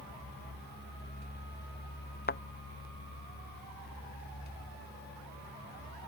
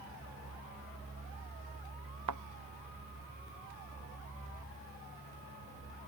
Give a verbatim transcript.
(no speech)